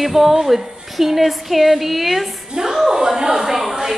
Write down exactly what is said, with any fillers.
Evil with penis candies. No, no, don't.